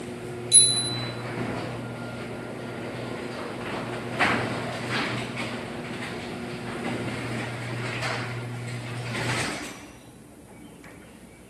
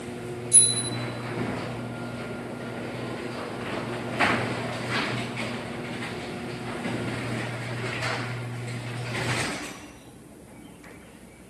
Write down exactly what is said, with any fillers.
(no speech)